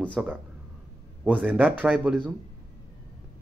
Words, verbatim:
Mutsoga. Was in that tribalism?